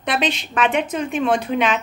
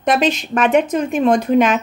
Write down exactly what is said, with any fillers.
তবে বাজার চলতি মধু না